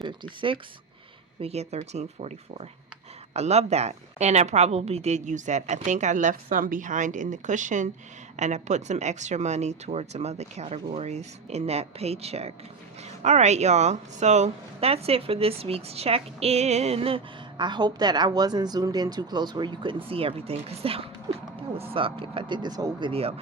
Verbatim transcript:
fifty-six, we get thirteen forty-four. I love that. And I probably did use that. I think I left some behind in the cushion, and I put some extra money towards some other categories in that paycheck. All right, y'all. So that's it for this week's check-in. I hope that I wasn't zoomed in too close where you couldn't see everything, because that, that would suck if I did this whole video.